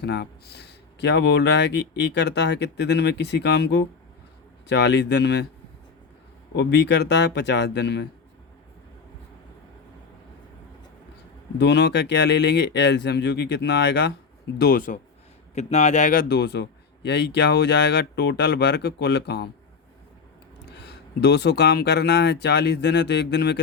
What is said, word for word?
जनाब क्या बोल रहा है कि ए करता है कितने दिन में किसी काम को, चालीस दिन में, और बी करता है पचास दिन में। दोनों का क्या ले लेंगे, एलसीएम, जो कि कितना आएगा दो सौ। कितना आ जाएगा दो सौ। यही क्या हो जाएगा, टोटल वर्क कुल काम। दो सौ काम करना है, चालीस दिन है, तो एक दिन में